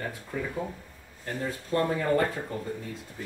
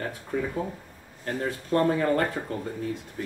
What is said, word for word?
That's critical. And there's plumbing and electrical that needs to be